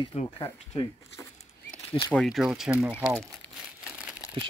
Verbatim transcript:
These little caps too. This way you drill a ten mil hole.